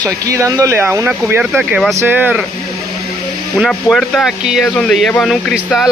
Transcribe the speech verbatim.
Aquí dándole a una cubierta que va a ser una puerta. Aquí es donde llevan un cristal